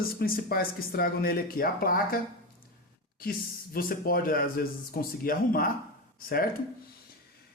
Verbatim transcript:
coisas principais que estragam nele aqui é a placa, que você pode às vezes conseguir arrumar, certo?